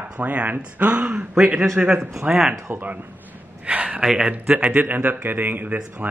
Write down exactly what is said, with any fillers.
plant. Wait, I didn't show you guys the plant. Hold on. I, I, did, I did end up getting this plant.